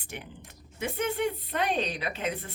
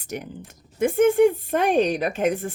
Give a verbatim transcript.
This is insane. Okay, this is